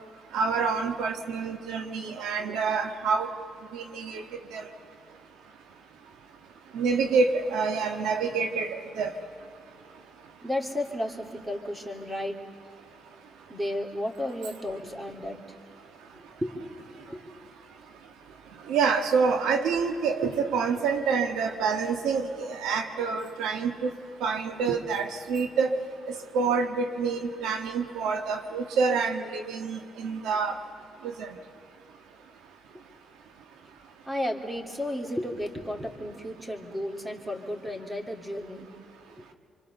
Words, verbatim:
our own personal journey and uh, how we negated them, navigate, uh, yeah, navigated them. That's a philosophical question, right there. What are your thoughts on that? Yeah, so I think it's a constant and uh, balancing act, uh, trying to find uh, that sweet uh, spot between planning for the future and living in the present. I agree. It's so easy to get caught up in future goals and forget to enjoy the journey.